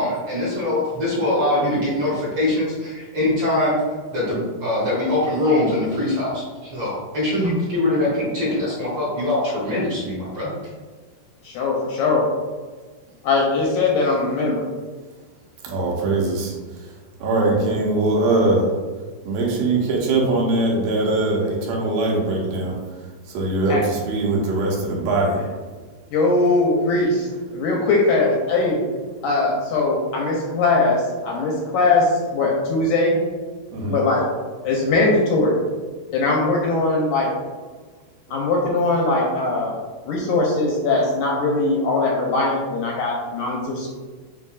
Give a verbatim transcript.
And this will, this will allow you to get notifications anytime that, the, uh, that we open rooms in the freeze house. So make sure you get rid of that pink ticket. That's going to help you out tremendously, my brother. Sure, for sure. All right, he said that I'm a member. Oh, praises. All right, King. Well, uh, make sure you catch up on that, that uh, eternal life breakdown so you're up to speed with the rest of the body. Yo, priest, real quick fast. Hey, uh, so I missed class. I missed class, what, Tuesday? Mm-hmm. But like, it's mandatory. And I'm working on like, I'm working on like uh, resources that's not really all that reliant. And I got monitor,